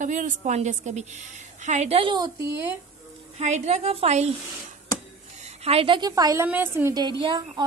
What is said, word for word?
का भी और स्पॉन्जस का भी। हाइड्रा जो होती है, हाइड्रा का फाइल हाइड्रा के फाइलम में सिनिटेरिया और